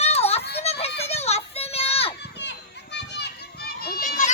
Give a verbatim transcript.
왔으면 패스죠. 왔으면 올 때까지